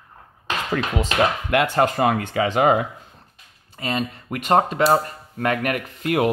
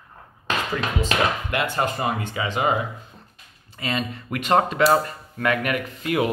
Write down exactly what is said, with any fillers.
It's pretty cool stuff. That's how strong these guys are. And we talked about magnetic field.